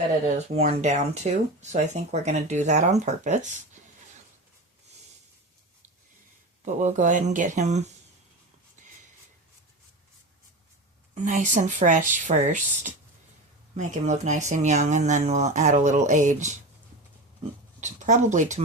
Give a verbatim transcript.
that it is worn down to, so I think we're going to do that on purpose. But we'll go ahead and get him nice and fresh first. Make him look nice and young, and then we'll add a little age, to probably to